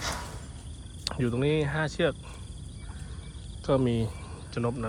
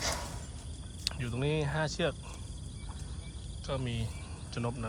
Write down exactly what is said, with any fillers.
อยู่ตรงนี้ห้าเชือกก็มีจะนบนะ